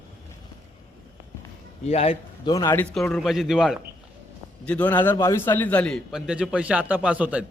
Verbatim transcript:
ही आहेत दोन अडीच करोड रुपयाची दिवाळ, जी दोन हजार बावीस साली झाली, पण त्याचे पैसे आता पास होत आहेत.